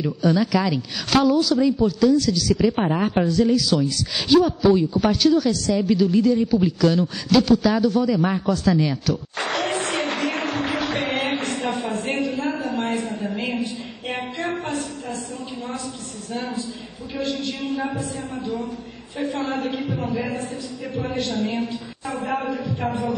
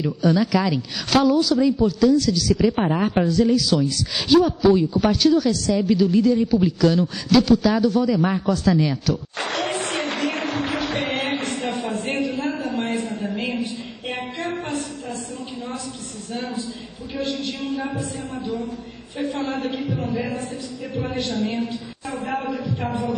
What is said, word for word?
Ana Karen, falou sobre a importância de se preparar para as eleições e o apoio que o partido recebe do líder republicano, deputado Valdemar Costa Neto. Esse evento que o P L está fazendo, nada mais, nada menos, é a capacitação que nós precisamos, porque hoje em dia não dá para ser amador. Foi falado aqui pelo André, nós temos que ter planejamento. Saudar o deputado Valdemar.